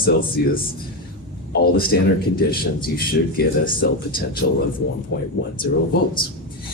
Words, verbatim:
Celsius, all the standard conditions, you should get a cell potential of one point one zero volts.